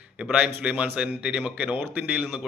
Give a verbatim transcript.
ഇബ്രാഹിം സുലൈമാൻ സാനിറ്റേറിയം ഒക്കെ നോർത്ത് ഇന്ത്യയിൽ നിന്ന്